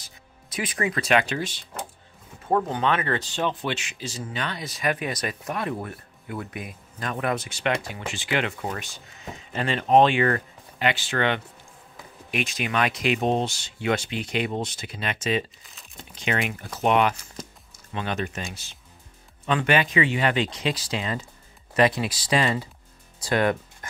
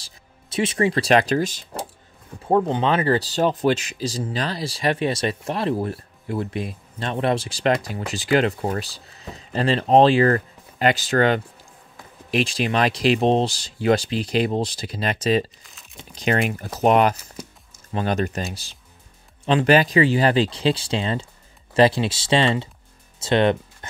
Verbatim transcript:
two screen protectors, the portable monitor itself, which is not as heavy as I thought it would, it would be. Not what I was expecting, which is good, of course. And then all your extra H D M I cables, U S B cables to connect it, carrying a cloth, among other things. On the back here, you have a kickstand that can extend to